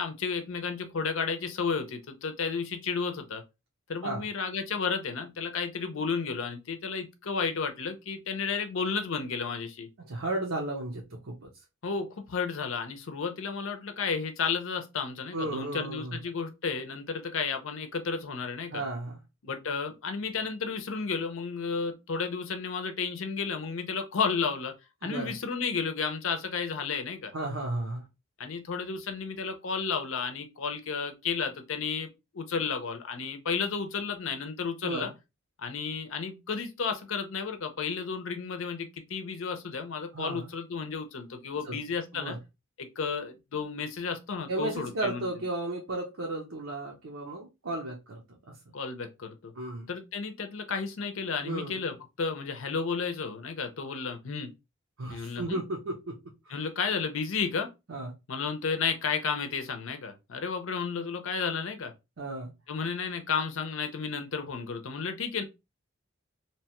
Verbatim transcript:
आमची एकमेकांची खोड्या काढायची सवय होती. तर तो त्या दिवशी चिडवत होता. तर मग हां. मी रागाच्या भरात आहे ना, त्याला काहीतरी बोलून गेलो आणि ते त्याला इतकं वाईट वाटलं, की त्याने डायरेक्ट बोलणंच बंद केलं माझ्याशी. अच्छा, हर्ट झाला म्हणजे तो खूपच. हो, खूप हर्ट झाला आणि सुरुवातीला मला वाटलं काय हे चालतच असतं आमचं नाही हं, का दोन चार हं, हं. दिवसाची गोष्ट आहे. नंतर तर काय आपण एकत्रच होणार आहे नाही का. हां, हां. बट अ, आणि मी त्यानंतर विसरून गेलो. मग अ, थोड्या दिवसांनी माझं टेन्शन गेलं. मग मी त्याला कॉल लावला आणि मी बरं. विसरूनही गेलो, की आमचं असं काही झालंय नाही का. हां, हां, हां, हां. आणि थोड्या दिवसांनी मी त्याला कॉल लावला आणि कॉल के केला तर त्याने उचलला कॉल आणि पहिला तर उचललाच नाही. नंतर उचलला बरं. आणि आणि कधीच तो असं करत नाही बरं का. पहिले दोन रिंगमध्ये म्हणजे कितीही बिझी असू द्या, माझा कॉल हां. उचलतो म्हणजे उचलतो किंवा बिझी उचलतो. असला ना, बरं. एक अ, जो मेसेज असतो ना, किंवा तो मेसेज सोडतो करतो म्हणून किंवा मी परत करेल तुला किंवा मग कॉल बॅक करतात असं. कॉल बॅक करतो. हं. तर त्यांनी त्यातलं काहीच नाही केलं आणि मी हं. केलं. फक्त म्हणजे हॅलो बोलायचो नाही का. तो बोलला, "हं." मी म्हणलं, "हं?" मी म्हणलं, "काय झालं बिझी आहे का?" हां, मला म्हणतोय, "नाही काय काम आहे ते सांग." नाही का. "अरे बापरे!" म्हणलं, "तुला काय झालं?" नाही का. हां. तो म्हणे, "नाही, नाही काम सांग, नाहीतर मी नंतर फोन करतो." म्हणलं, "ठीक आहे."